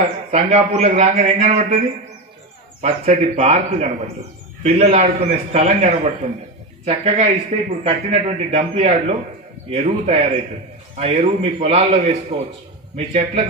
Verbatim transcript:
సంగాపూర్లకు రాగానే ఏం కనబడుతుంది? పచ్చటి పార్కు కనబడుతుంది, పిల్లలు ఆడుకునే స్థలం కనబడుతుంది. చక్కగా ఇస్తే ఇప్పుడు కట్టినటువంటి డంప్ యార్డ్లో ఎరువు తయారవుతుంది. ఆ ఎరువు మీ పొలాల్లో వేసుకోవచ్చు, మీ చెట్లకు